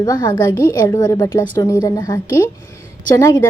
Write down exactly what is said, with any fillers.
ಅಲ್ವಾ, ಹಾಗಾಗಿ ಎರಡೂವರೆ ಬಟ್ಲಷ್ಟು ನೀರನ್ನು ಹಾಕಿ ಚೆನ್ನಾಗಿ